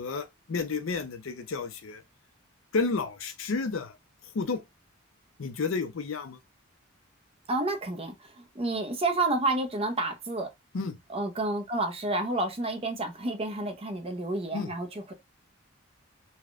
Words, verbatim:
和面对面的这个教学，跟老师的互动，你觉得有不一样吗？哦，那肯定。你线上的话，你只能打字，嗯，呃，跟跟老师，然后老师呢一边讲课一边还得看你的留言，然嗯，后去回